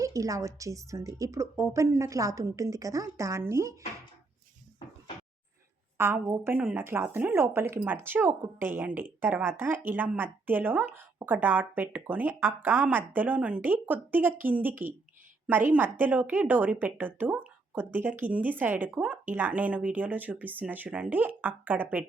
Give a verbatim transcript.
ఇలా వచ్చేస్తుంది. ఇప్పుడు ఓపెన్ ఉన్న క్లాత్ ఉంటుంది కదా, దాన్ని ఆ ఓపెన్ ఉన్న క్లాత్ను లోపలికి మర్చి ఒక కుట్టేయండి. తర్వాత ఇలా మధ్యలో ఒక డాట్ పెట్టుకొని ఆ మధ్యలో నుండి కొద్దిగా కిందికి, మరి మధ్యలోకి డోరీ పెట్టొద్దు, కొద్దిగా కింది సైడ్కు ఇలా నేను వీడియోలో చూపిస్తున్నా చూడండి, అక్కడ పెట్టి